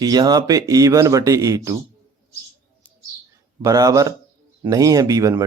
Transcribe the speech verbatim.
कि यहाँ पे ए वन बटे ए टू बराबर नहीं है बी वन बटे